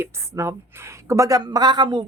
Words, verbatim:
tips, no? Kumbaga, makaka-move